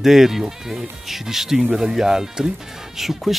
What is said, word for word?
desiderio che ci distingue dagli altri. Su questo